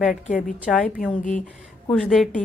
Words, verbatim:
बैठ के अभी चाय पीऊँगी, कुछ देर टी